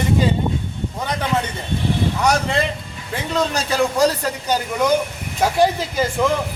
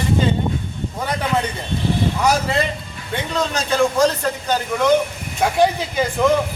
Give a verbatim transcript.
ಹೋರಾಟ ಮಾಡಿದೆ. ಆದರೆ ಬೆಂಗಳೂರಿನ ಕೆಲವು ಪೊಲೀಸ್ ಅಧಿಕಾರಿಗಳು ಡಕೈತಿ ಕೇಸು